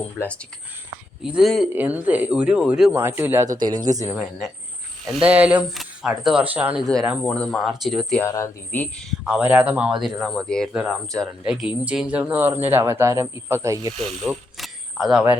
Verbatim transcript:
Bombastic. ഇത് എന്ത് ഒരു ഒരു മാറ്റമില്ലാത്ത തെലുങ്ക് സിനിമ തന്നെ. എന്തായാലും അടുത്ത വർഷമാണ് ഇത് വരാൻ പോകുന്നത്, മാർച്ച് ഇരുപത്തി ആറാം തീയതി. അപരാധമാവാതിരുന്നാൽ മതിയായിരുന്നു. രാം ചരണിൻ്റെ ഗെയിം ചേഞ്ചർ എന്ന് പറഞ്ഞൊരു അവതാരം ഇപ്പം കഴിഞ്ഞിട്ടുള്ളൂ. അത് അവർ